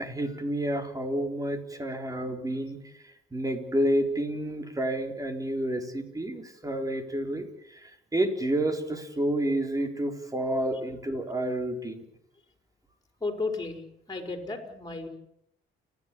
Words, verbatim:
hit me uh, how much I have been neglecting trying a new recipes uh, lately. It's just so easy to fall into a routine. Oh, totally. I get that. My